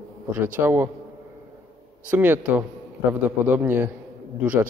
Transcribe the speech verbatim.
Boże Ciało. W sumie to prawdopodobnie duża część